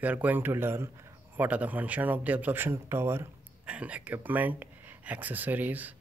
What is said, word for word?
we are going to learn what are the functions of the absorption tower and equipment, accessories,